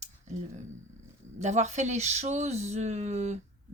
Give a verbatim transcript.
d'avoir fait les choses... Euh,